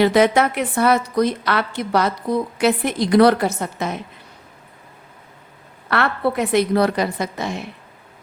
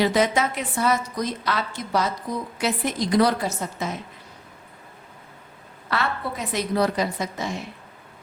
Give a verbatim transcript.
निर्दयता के साथ कोई आपकी बात को कैसे इग्नोर कर सकता है, आपको कैसे इग्नोर कर सकता है।